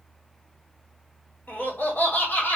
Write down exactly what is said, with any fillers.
(no speech)